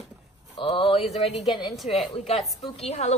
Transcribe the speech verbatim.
Oh, he's already getting into it. We got spooky Halloween.